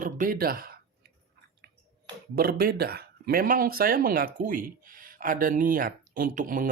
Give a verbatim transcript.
berbeda. Berbeda. Memang saya mengakui ada niat untuk meng